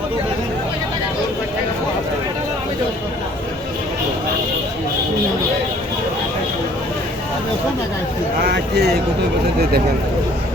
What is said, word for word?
দেখেন